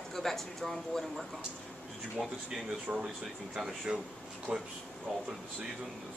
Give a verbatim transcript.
go back to the drawing board and work on. Did you want this game this early so you can kind of show clips all through the season?